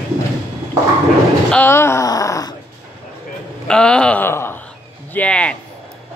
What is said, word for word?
Ah! Oh! Yes!